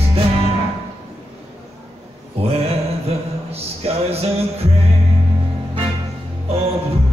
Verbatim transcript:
stand where the skies are gray or blue.